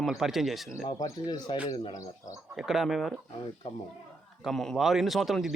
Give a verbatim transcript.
మమ్మల్ని పరిచయం చేసింది? పరిచయం చేసి శైలజ మేడం గారు. ఎక్కడ ఆమె వారు? ఖమ్మం. ఖమ్మం. వారు ఎన్ని సంవత్సరాల నుంచి